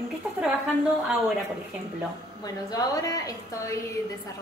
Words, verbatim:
¿En qué estás trabajando ahora, por ejemplo? Bueno, yo ahora estoy desarrollando